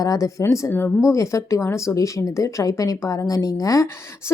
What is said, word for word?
வராது ஃப்ரெண்ட்ஸ். ரொம்ப எஃபெக்டிவான சொல்யூஷன் இது. ட்ரை பண்ணி பாருங்கள் நீங்கள். ஸோ